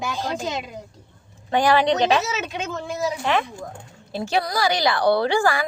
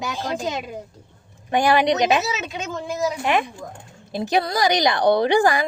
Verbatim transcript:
എനിക്കൊന്നും അറിയില്ല ഒരു സാധനം